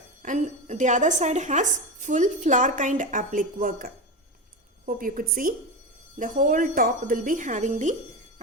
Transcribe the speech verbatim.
and the other side has full flower kind applique work. Hope you could see. The whole top will be having the